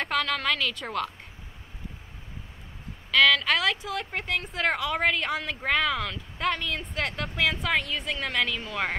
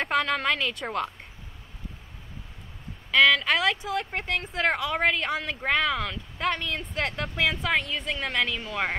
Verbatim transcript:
I found on my nature walk. And I like to look for things that are already on the ground. That means that the plants aren't using them anymore.